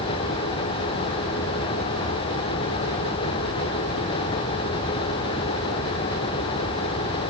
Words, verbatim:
(no speech)